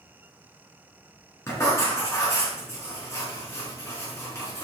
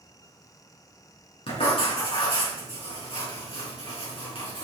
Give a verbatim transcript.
(no speech)